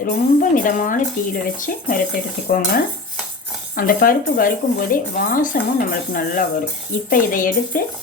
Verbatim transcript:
ரொம்ப மிதமான தீயில் வச்சு வறுத்து எடுத்துக்கோங்க. அந்த பருப்பு வறுக்கும் போதே வாசமும் நம்மளுக்கு நல்லா வரும். இப்போ இதை எடுத்து